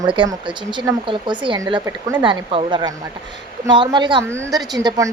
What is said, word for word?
మామిడికాయ ముక్కలు చిన్న చిన్న ముక్కలు కోసి ఎండలో పెట్టుకుని దాని పౌడర్ అనమాట. నార్మల్గా అందరూ చింతపండు